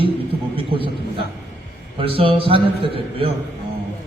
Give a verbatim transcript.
유튜브 비콘서트입니다. 벌써 사 년째 됐고요. 어,